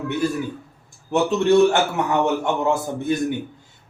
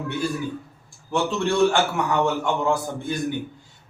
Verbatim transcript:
بإذني وتبرئ الأكمح والأبرص بإذني